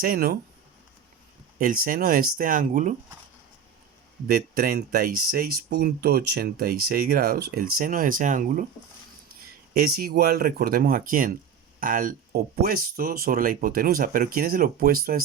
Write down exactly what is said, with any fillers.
seno, el seno de este ángulo de treinta y seis punto ochenta y seis grados, el seno de ese ángulo es igual, recordemos a quién, al opuesto sobre la hipotenusa. Pero ¿quién es el opuesto a este